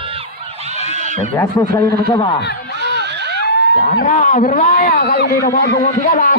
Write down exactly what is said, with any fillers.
Yesus kali ini mencoba. Chandra berbahaya kali ini nomor punggung tiga belas.